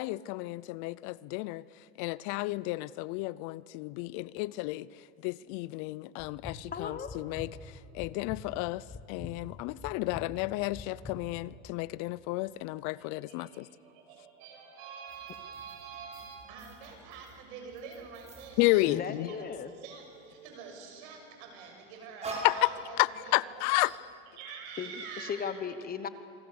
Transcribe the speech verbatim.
is coming in to make us dinner, an Italian dinner. So we are going to be in Italy this evening um, as she comes to make a dinner for us. And I'm excited about it. I've never had a chef come in to make a dinner for us, and I'm grateful that it's my sister. Period. That is. She, she gonna be eating